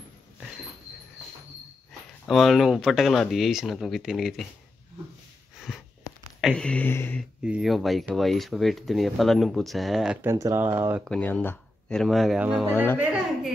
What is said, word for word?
अमाल ने पटक ना दिए इसने तुम कितने नहीं थे यो भाई का भाई इस पर बैठी दुनिया पला ने पूछा है अक्तन चला रहा है को नहीं आंदा फिर मैं गया मैं वहाँ ना